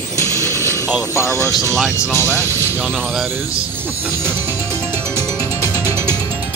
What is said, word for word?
all the fireworks and lights and all that. Y'all know how that is.